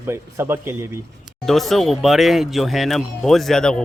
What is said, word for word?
सबक के लिए भी। दोस्तों गुब्बारे जो है ना बहुत ज़्यादा